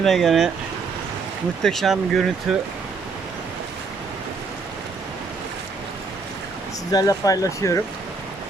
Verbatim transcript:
Yine gene muhteşem bir görüntü sizlerle paylaşıyorum.